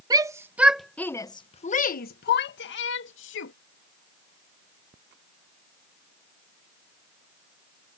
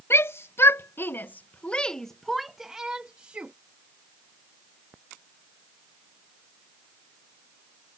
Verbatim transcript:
Mister Penis, please point and shoot.